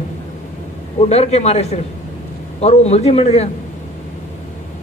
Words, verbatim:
वो डर के मारे सिर्फ, और वो मुलजिम बन गया।